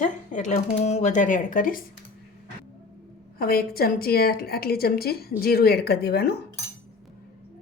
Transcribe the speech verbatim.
છે એટલે હું વધારે એડ કરીશ. હવે એક ચમચી આટલી ચમચી જીરું એડ કરી દેવાનું.